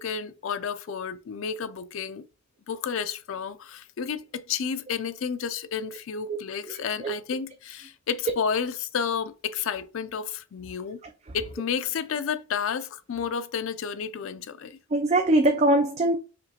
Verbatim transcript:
can order food, make a booking, book a restaurant. You can achieve anything just in few clicks, and I think it spoils the excitement of new. It makes it as a task more of than a journey to enjoy. Exactly, the constant